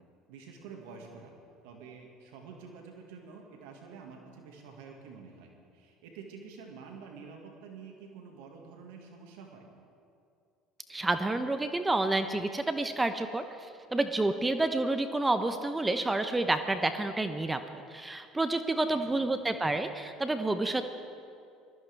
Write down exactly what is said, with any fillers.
বিশেষ করে বয়স্করা। তবে সহজ যোগাযোগের জন্য এটা আসলে আমার কাছে বেশ সহায়কই মনে হয়। এতে চিকিৎসার মান বা নিরাপত্তা নিয়ে কি কোনো বড় ধরনের সমস্যা হয়? সাধারণ রোগে কিন্তু অনলাইন চিকিৎসাটা বেশ কার্যকর। তবে জটিল বা জরুরি কোনো অবস্থা হলে সরাসরি ডাক্তার দেখানোটাই নিরাপদ। প্রযুক্তিগত ভুল হতে পারে, তবে ভবিষ্যৎ